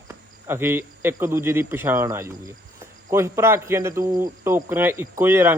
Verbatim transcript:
ਅਖੀ ਇੱਕ ਦੂਜੇ ਦੀ ਪਛਾਣ ਆ ਜੂਗੀ। ਕੁਛ ਭਰਾ ਕੀ ਕਹਿੰਦੇ ਤੂੰ ਟੋਕਰੀਆਂ ਇੱਕੋ ਜਿਹੇ ਰੰਗ